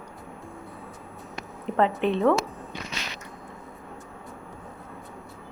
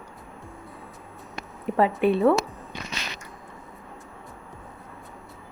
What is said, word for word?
ఈ పట్టీలు